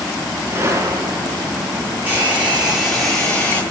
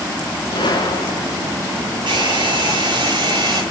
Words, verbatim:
(no speech)